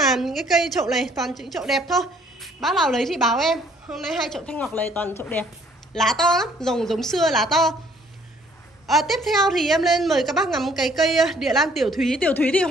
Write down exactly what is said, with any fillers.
là những cái cây chậu này toàn những chậu đẹp thôi. Bác nào lấy thì báo em. Hôm nay hai chậu Thanh Ngọc này toàn chậu đẹp. Lá to lắm, rồng giống xưa lá to. À, tiếp theo thì em lên mời các bác ngắm cái cây Địa Lan Tiểu Thúy. Tiểu Thúy thì